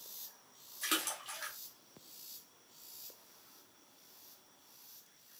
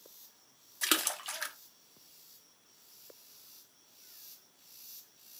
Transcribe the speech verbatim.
(no speech)